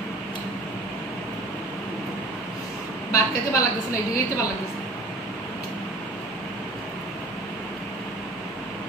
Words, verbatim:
ভাত খেতে ভালো লাগতেছে না, এদিকে খেতে ভালো লাগতেছে।